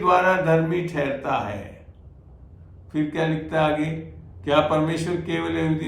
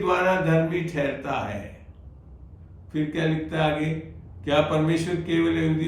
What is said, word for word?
द्वारा धर्मी ठहरता है। फिर क्या लिखता है आगे, क्या परमेश्वर केवल